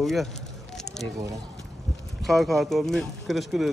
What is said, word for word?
हो गया एक और खा खा तो अपने क्रिश को दे